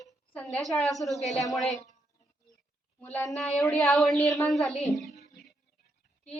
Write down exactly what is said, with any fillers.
संध्या शाळा सुरू केल्यामुळे मुलांना एवढी आवड निर्माण झाली की